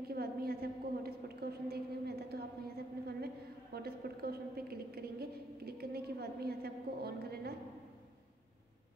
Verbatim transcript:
के बाद में यहाँ से आपको हॉटस्पॉट का ऑप्शन देखने को मिलता है। तो आप यहाँ से अपने फ़ोन में हॉटस्पॉट का ऑप्शन पे क्लिक करेंगे। क्लिक करने के बाद में यहाँ से आपको ऑन कर लेना है।